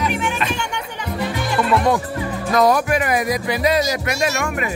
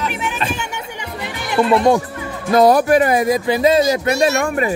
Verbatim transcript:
Primero hay que ganarse la suerte. Como vos. No, pero depende, depende del hombre.